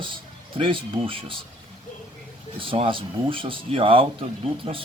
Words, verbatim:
três buchas, que são as buchas de alta do transformador.